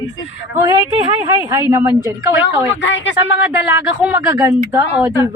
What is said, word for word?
Oh, hey, kay hi, hi, hi naman dyan. Kaway, kaway. Sa mga dalaga kong magaganda, oh, diba?